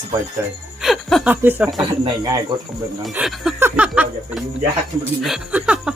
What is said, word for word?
ปล่อยใจในง่ายก็ทำแบบนั้นเราอย่าไปยุ่งยากมัน